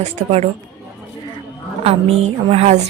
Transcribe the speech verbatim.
আসতে পারো। আমি আমার হাজব্যান্ড